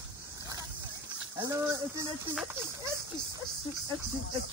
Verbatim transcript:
Hallo, ich bin Etsy, Etsy, Etsy, Etsy, Etsy, Etsy.